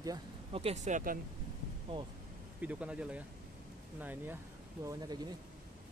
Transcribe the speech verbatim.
Ya, oke, saya akan oh videokan aja lah ya. Nah ini ya bawahnya kayak gini.